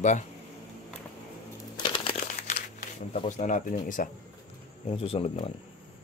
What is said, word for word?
Ba? Tapos na natin yung isa. Yung susunod naman.